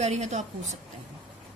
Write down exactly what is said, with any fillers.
है तो आप पूछ सकते हैं।